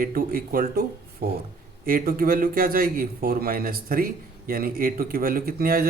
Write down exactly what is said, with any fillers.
A two equal to four, A to की value क्या आ जाएगी फोर माइनस थ्री, यानी ए टू की वैल्यू कितनी आ जाएगी